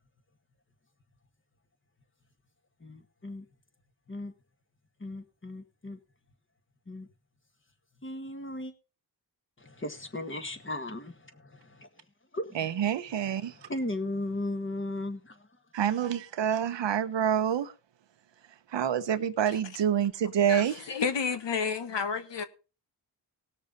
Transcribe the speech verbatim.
Mm, mm, mm, mm, mm, mm, mm. Emily. Just finish. Um. Hey, hey, hey. Hello. Hi, Malika. Hi, Ro. How is everybody doing today? Good evening. How are you?